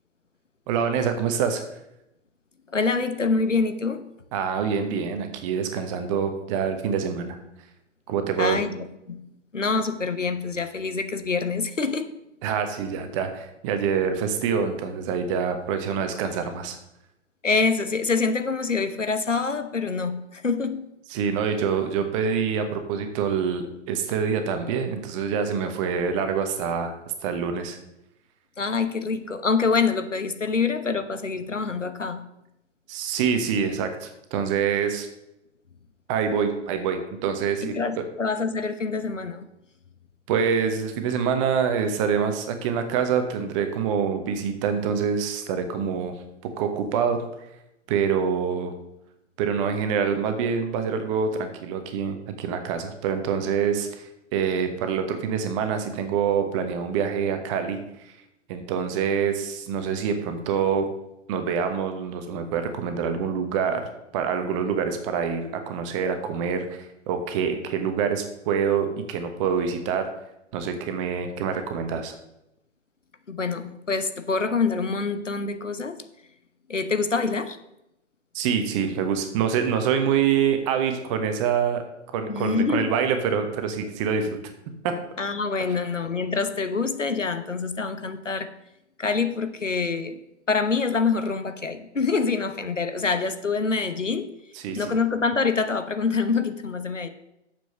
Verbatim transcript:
Hola Vanessa, ¿cómo estás? Hola Víctor, muy bien. ¿Y tú? Ah, bien, bien, aquí descansando ya el fin de semana. ¿Cómo te fue hoy? Ay, no, súper bien, pues ya feliz de que es viernes. Ah, sí, ya, ya. Y ayer festivo, entonces ahí ya aprovecho a descansar más. Eso sí, se siente como si hoy fuera sábado, pero no. Sí, no, y yo, yo pedí a propósito el- este día también, entonces ya se me fue largo hasta, hasta el lunes. Ay, qué rico. Aunque bueno, lo pediste libre, pero para seguir trabajando acá. Sí, sí, exacto. Entonces, ahí voy, ahí voy. Entonces, ¿Y qué sí, vas, qué vas a hacer el fin de semana? pues el fin de semana estaré más aquí en la casa, tendré como visita, entonces estaré como un poco ocupado, pero, pero no, en general más bien va a ser algo tranquilo aquí, en- aquí en la casa. Pero entonces eh, para el otro fin de semana sí tengo planeado un viaje a Cali, entonces no sé si de pronto nos veamos, nos me puede recomendar algún lugar, para algunos lugares para ir a conocer, a comer, o qué, qué lugares puedo y qué no puedo visitar. No sé qué me, qué me recomendás. Bueno, pues te puedo recomendar un montón de cosas. Eh, ¿te gusta bailar? Sí, sí, me gusta. No sé, no soy muy hábil con esa, con, con, con el baile, pero, pero sí, sí lo disfruto. Ah, bueno, no, mientras te guste ya, entonces te va a encantar Cali porque para mí es la mejor rumba que hay, sin ofender. O sea, ya estuve en Medellín, Sí, no sí. conozco tanto, ahorita te voy a preguntar un poquito más de Medellín.